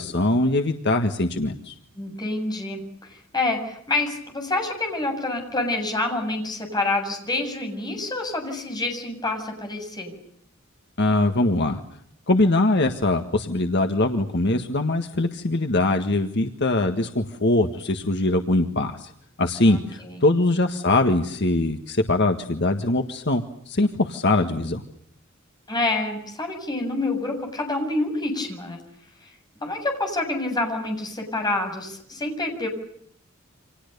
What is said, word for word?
e evitar ressentimentos. Entendi. É, mas você acha que é melhor plane- planejar momentos separados desde o início ou só decidir se o impasse aparecer? Ah, vamos lá. Combinar essa possibilidade logo no começo dá mais flexibilidade e evita desconforto se surgir algum impasse. Assim, Ok. todos já sabem se separar atividades é uma opção, sem forçar a divisão. É, sabe que no meu grupo cada um tem um ritmo, né? Como é que eu posso organizar momentos separados sem perder?